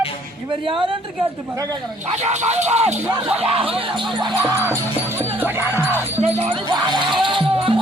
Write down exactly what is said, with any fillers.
இவர் யார் என்று கேட்டு